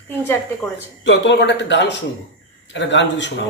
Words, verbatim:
তিন চারটে করেছে। তো তোমার একটা গান শুনবো, একটা গান যদি শোনাও।